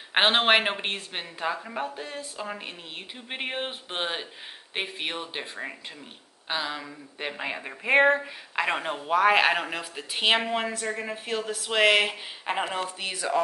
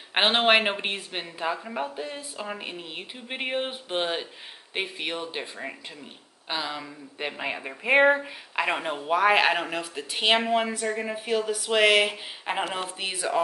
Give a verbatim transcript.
I don't know why nobody's been talking about this on any YouTube videos, but they feel different to me um, than my other pair. I don't know why. I don't know if the tan ones are gonna feel this way. I don't know if these